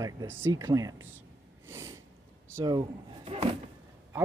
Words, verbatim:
like the C-clamps. So